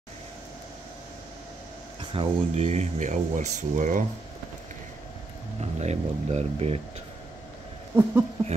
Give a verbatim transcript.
هودي بأول صورة على يمو الدار بيت